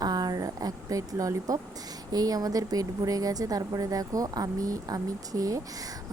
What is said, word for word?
আর এক plate lollipop. এই আমাদের পেট ভরে গেছে। তারপরে দেখো আমি আমি খেয়ে